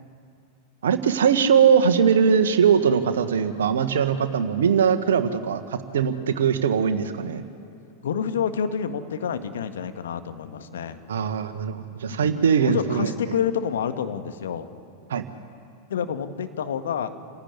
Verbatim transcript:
あれって最初始める素人の方というか、アマチュアの方もみんなクラブとか買って持ってく人が多いんですかね。ゴルフ場は基本的に持っていかないといけないんじゃないかなと思いますね。ああ、なるほど。じゃあ最低もちろん限それ。貸してくれるとこもあると思うんですよ。はい。でもやっぱ持っていった方が